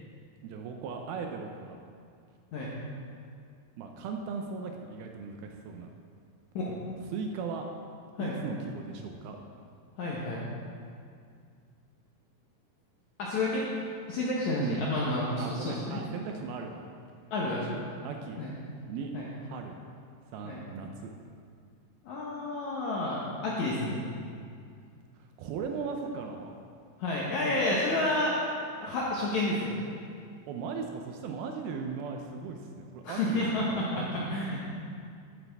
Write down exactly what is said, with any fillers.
じゃあ僕はあえて僕は、はい、まあ簡単そうだけど意外と難しそうな、うん、スイカはいつの季語でしょうか。はいはい。あ、それだけ選択肢なしに、あ、まあまあ、そうですね。選択肢もある。ある。秋、に、春、さん、夏。ああ、秋ですね。これもまさかな。はい。いやいやいや、それは、は、初見です。お、マジっすか。そしたらマジでうまい、すごいっすね。これ秋。